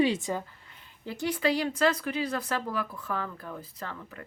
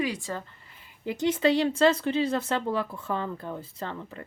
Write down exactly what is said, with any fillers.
Дивіться, якийсь таїм, це, скоріш за все, була коханка, ось ця, наприклад.